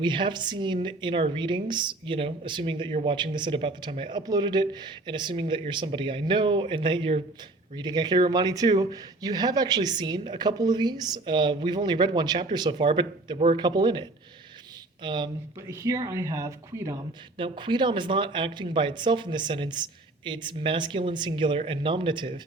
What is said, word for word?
We have seen in our readings, you know, assuming that you're watching this at about the time I uploaded it, and assuming that you're somebody I know and that you're reading Akira too, you have actually seen a couple of these. Uh, we've only read one chapter so far, but there were a couple in it. Um, but here I have Quidam. Now, Quidam is not acting by itself in this sentence. It's masculine singular and nominative.